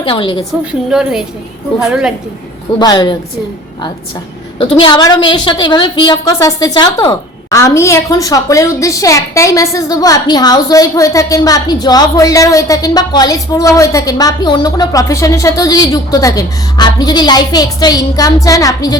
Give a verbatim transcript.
কেমন লেগেছে? খুব সুন্দর হয়েছে, খুব ভালো লাগছে, খুব ভালো লাগছে। আচ্ছা, তো তুমি আবারও মেয়ের সাথে এভাবে ফ্রি অফ কস্ট আসতে চাও? তো আমি এখন সকলের উদ্দেশ্যে একটাই মেসেজ দেবো, আপনি হাউস ওয়াইফ হয়ে থাকেন বা আপনি জব হোল্ডার হয়ে থাকেন বা কলেজ পড়ুয়া হয়ে থাকেন বা আপনি অন্য কোনো প্রফেশনের সাথেও যদি যুক্ত থাকেন, আপনি যদি লাইফে এক্সট্রা ইনকাম চান, আপনি যদি